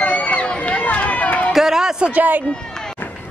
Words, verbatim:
Good hustle, Jaden.